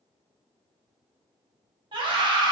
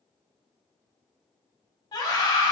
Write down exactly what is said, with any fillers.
(no speech)